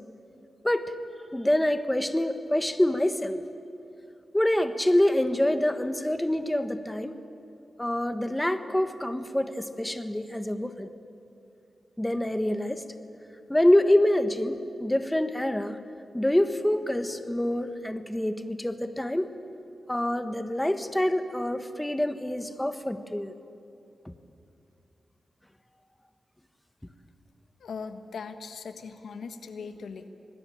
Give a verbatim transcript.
But then I question, question myself, would I actually enjoy the uncertainty of the time or the lack of comfort, especially as a woman? Then I realized when you imagine different era, do you focus more on creativity of the time or the lifestyle or freedom is offered to you? Uh, that's such a honest way to live.